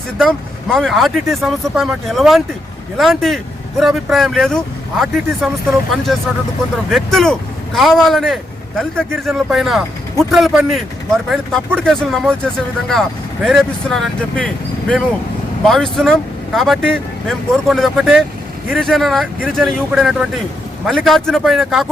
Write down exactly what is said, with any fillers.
సిద్ధం. మా ఆర్టీటీ సంస్థపై మాకు ఎలాంటి ఎలాంటి దురభిప్రాయం లేదు. ఆర్టీటీ సంస్థలో పనిచేస్తున్నటువంటి కొందరు వ్యక్తులు కావాలనే దళిత గిరిజనుల పైన కుట్రలు పన్ని వారిపైన తప్పుడు కేసులు నమోదు చేసే విధంగా ప్రేరేపిస్తున్నారని చెప్పి మేము భావిస్తున్నాం. కాబట్టి మేము కోరుకునేది ఒకటే, గిరిజన గిరిజన యువకుడైనటువంటి మల్లికార్జున పైన కాకుండా